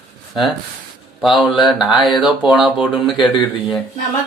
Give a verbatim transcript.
பாவம்ல நான் ஏதோ போனா போட்டும்னு கேட்டுக்கிட்டு இருக்கேன்.